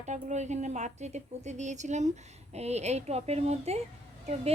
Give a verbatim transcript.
আটাগুলো এখানে মাত্রিতে পুঁতে দিয়েছিলাম এই এই টপের মধ্যে। তো